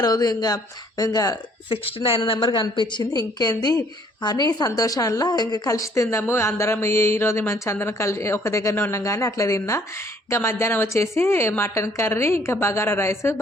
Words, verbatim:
రోజు ఇంకా ఇంకా సిక్స్టీ నైన్ నెంబర్ కనిపించింది, ఇంకేంది అని సంతోషంలో ఇంకా కలిసి తిందాము అందరం, ఈరోజు మంచి అందరం కలిసి ఒక దగ్గరనే ఉన్నాం కానీ అట్లా తిన్నా. ఇంకా మధ్యాహ్నం వచ్చేసి మటన్ కర్రీ ఇంకా బగారా రైస్.